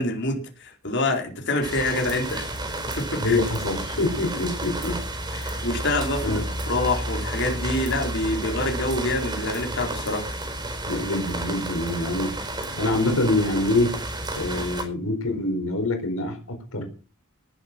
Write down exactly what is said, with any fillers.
من الموت، اللي هو انت بتعمل فيها ايه يا جدع انت؟ ايه حصل؟ واشتغل بقى في الافراح والحاجات دي، لا بي- بيغير الجو جامد من الاغاني بتاعته الصراحه. جدا جدا يعني. انا عامه يعني ايه، آه، ممكن اقول لك ان أح- اكتر